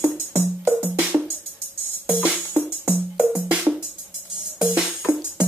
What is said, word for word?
(no speech)